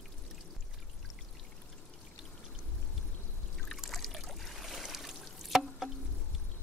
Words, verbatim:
(no speech)